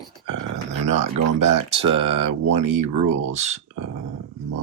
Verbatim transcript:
Uh, they're not going back to one E rules. Uh,